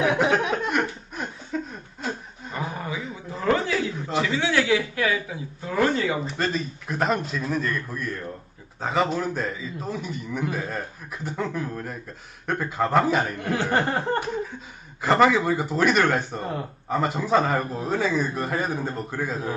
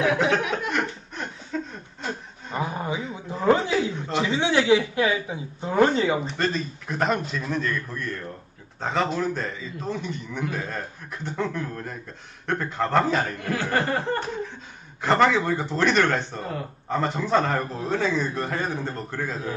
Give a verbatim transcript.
아 이거 뭐 더러운 얘기 재밌는 얘기 해야 했더니 더러운 얘기하고. 근데 그 다음 재밌는 얘기 거기에요. 나가 보는데 이 똥이 있는데 음. 그 다음은 뭐냐니까 옆에 가방이 하나 있는 거예요. 가방에 보니까 돈이 들어가 있어. 어. 아마 정산하고 은행에 그 해야 되는데 뭐 그래가지고.